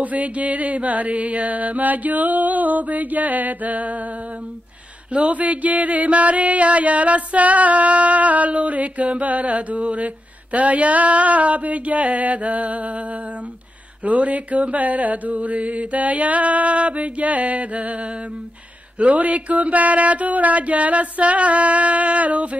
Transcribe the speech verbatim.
Lovigere Maria, Maggio Begeda. Lovigere Maria, ya la salore comparatore, Taya Begeda. Lore comparatore, Taya Begeda. Lore comparatore, ya la salore.